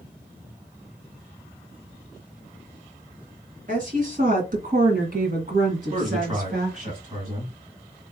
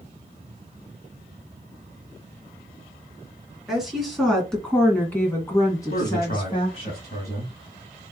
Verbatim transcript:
As he saw it, the coroner gave a grunt of satisfaction.